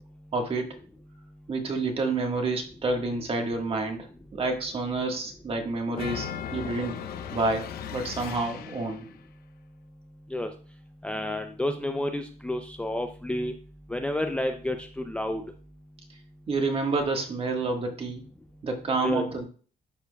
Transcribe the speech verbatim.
of it with your little memories tucked inside your mind, like sonars, like memories you didn't buy but somehow own. Yes, and those memories close softly whenever life gets too loud. You remember the smell of the tea, the calm Yes, of the